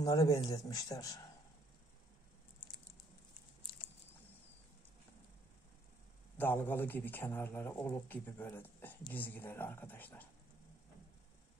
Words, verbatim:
Bunlara benzetmişler. Dalgalı gibi kenarları, oluk gibi böyle çizgileri arkadaşlar.